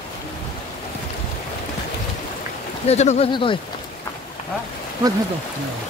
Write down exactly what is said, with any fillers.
Ya, cho nó ngất hết rồi. Hả? Ngất hết rồi.